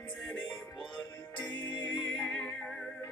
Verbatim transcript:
Anyone dear